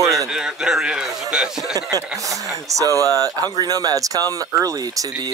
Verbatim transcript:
There, there, there is. So uh, Hungry Nomads, come early to the